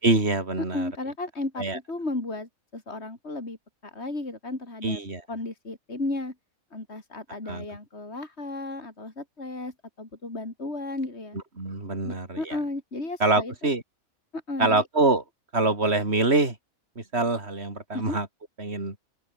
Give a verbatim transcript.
Iya Mhm, bener karena gitu, kan empati kayak tuh membuat seseorang tuh lebih peka lagi gitu kan terhadap Iya. kondisi timnya, entah saat ada Heeh. yang kelelahan atau stres atau butuh bantuan gitu ya. Mhm, Ja bener iya. heeh, jadi ya Kalau setelah aku itu sih, heeh, kalau jadi aku kalau boleh milih, misal hal yang pertama Mhm. aku pengen